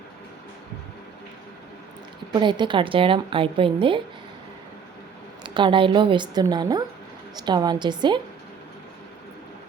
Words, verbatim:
ఇప్పుడైతే కట్ చేయడం అయిపోయింది. కడాయిలో వేస్తున్నాను. స్టవ్ ఆన్ చేసి